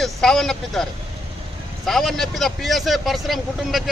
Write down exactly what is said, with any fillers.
ಸಾವನ್ನಪ್ಪಿದ್ದಾರೆ. ಸಾವನ್ನಪ್ಪಿದ P S I Parashuram ಕುಟುಂಬಕ್ಕೆ